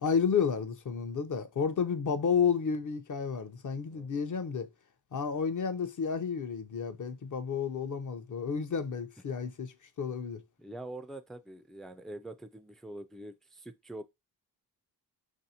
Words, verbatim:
Ayrılıyorlardı sonunda da. Orada bir baba oğul gibi bir hikaye vardı. Sanki de diyeceğim de ha, oynayan da siyahi biriydi ya. Belki baba oğul olamazdı. O yüzden belki siyahi seçmiş de olabilir. Ya orada tabii yani evlat edinmiş olabilir, sütçü